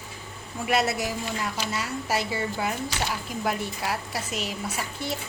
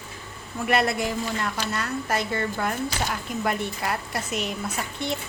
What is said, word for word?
Maglalagay muna ako ng Tiger Balm sa aking balikat kasi masakit